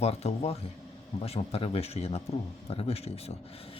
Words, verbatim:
варта уваги. Бачимо, перевищує напругу, перевищує все.